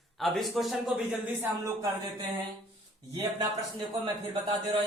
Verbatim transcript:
अब इस क्वेश्चन को भी जल्दी से हम लोग कर देते हैं। ये अपना प्रश्न देखो, मैं फिर बता दे रहा हूं।